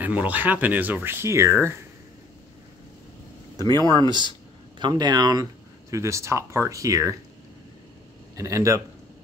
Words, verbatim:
And what'll happen is over here, the mealworms come down through this top part here and end up